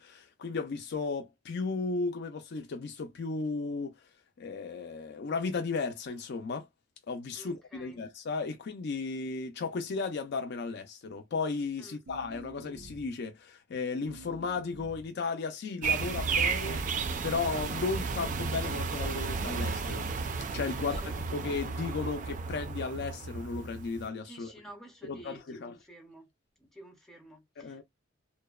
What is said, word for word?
Quindi ho visto più, come posso dirti, ho visto più eh, una vita diversa, insomma. Ho vissuto una vita Ok. diversa e quindi ho questa idea di andarmene all'estero. Poi si Mm. fa, è una cosa che si dice, eh, l'informatico in Italia sì, lavora bene, però non tanto bene quanto lavora all'estero. Cioè il guadagno che dicono che prendi all'estero non lo prendi in Italia Sì, sì, no, assolutamente. questo ti, Nonostante ti c'ha- confermo, ti confermo. eh,